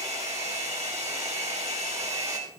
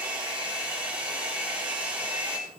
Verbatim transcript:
(no speech)